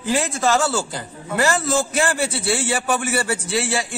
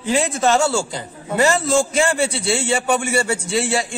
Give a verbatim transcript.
इन्हें जिता लोकें मैं लोकें बिच जाइए पब्लिक दे बिच जाइए